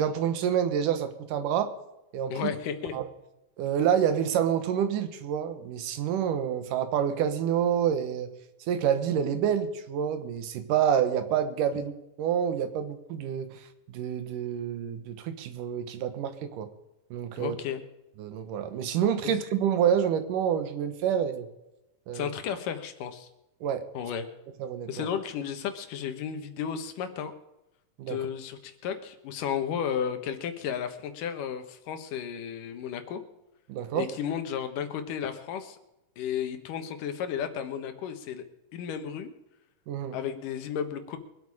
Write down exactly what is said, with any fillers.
Pour une semaine, déjà, ça te coûte un bras. Et en plus, Ouais. euh, là, il y avait le salon automobile, tu vois. Mais sinon, euh, enfin, à part le casino, et c'est vrai que la ville, elle est belle, tu vois. Mais c'est pas, il n'y a pas gavé de moments, il n'y a pas beaucoup de, de, de, de trucs qui vont, qui va te marquer, quoi. Donc, euh, Ok. euh, donc voilà. Mais sinon, très très bon voyage, honnêtement, euh, je voulais le faire. Et, C'est euh, un truc à faire, je pense. ouais, En c'est vrai. ce que je vais faire, Et c'est honnêtement. drôle que tu me dises ça parce que j'ai vu une vidéo ce matin D'accord. de, sur TikTok où c'est en gros euh, quelqu'un qui est à la frontière euh, France et Monaco et D'accord. qui monte genre d'un côté la France et il tourne son téléphone et là t'as Monaco et c'est une même rue Mhm. avec des immeubles